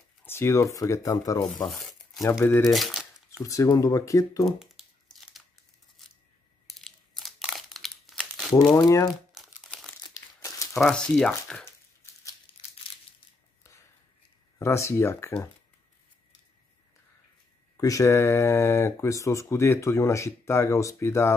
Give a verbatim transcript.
Seedorf, che è tanta roba. Andiamo a vedere sul secondo pacchetto. Polonia, Rasiak. Rasiak. Qui c'è questo scudetto di una città che ha ospitato